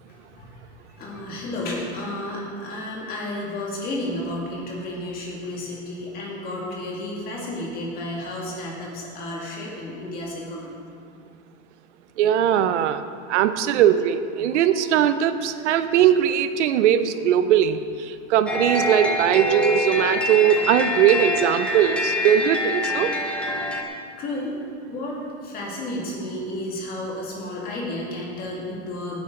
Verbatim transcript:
Uh, hello. Uh, um, I was reading about entrepreneurship recently and got really fascinated by how startups are shaping India's economy. Yeah, absolutely. Indian startups have been creating waves globally. Companies like Byju's, Zomato are great examples. Don't you think so? True, what fascinates me is how a small idea can turn into a